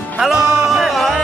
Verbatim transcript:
Halo.